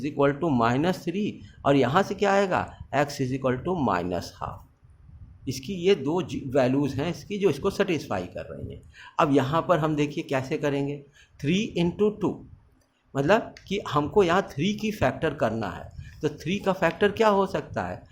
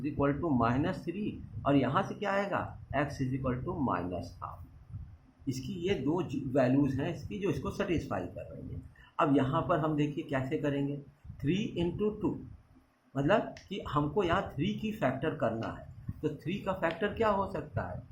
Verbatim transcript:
Is equal to minus three और यहाँ से क्या आएगा x is equal to minus half. इसकी ये दो वैल्यूज़ हैं इसकी जो इसको सेटिस्फाई कर रही हैं। अब यहाँ पर हम देखिए कैसे करेंगे, थ्री इंटू टू मतलब कि हमको यहाँ थ्री की फैक्टर करना है, तो थ्री का फैक्टर क्या हो सकता है,